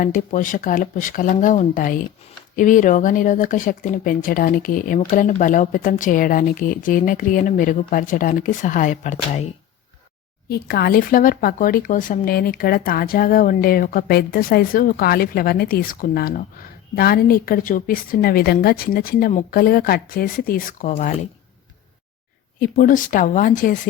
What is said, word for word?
వంటి పోషకాలు పుష్కలంగా ఉంటాయి. ఇవి రోగనిరోధక శక్తిని పెంచడానికి, ఎముకలను బలోపేతం చేయడానికి, జీర్ణక్రియను మెరుగుపరచడానికి సహాయపడతాయి. ఈ కాలీఫ్లవర్ పకోడీ కోసం నేను ఇక్కడ తాజాగా ఉండే ఒక పెద్ద సైజు కాలీఫ్లవర్ని తీసుకున్నాను. దానిని ఇక్కడ చూపిస్తున్న విధంగా చిన్న చిన్న ముక్కలుగా కట్ చేసి తీసుకోవాలి. ఇప్పుడు స్టవ్ ఆన్ చేసి